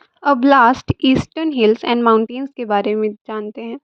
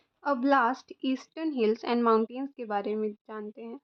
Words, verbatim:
अब last eastern hills and mountains के बारे में जानते हैं।